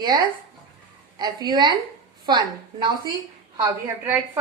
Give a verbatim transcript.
Yes, F U N, fun. Now see how we have to write fun.